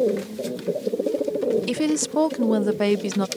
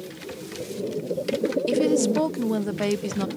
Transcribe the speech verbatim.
If it is spoken when the baby is not